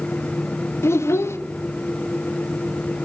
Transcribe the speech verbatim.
Bonjour.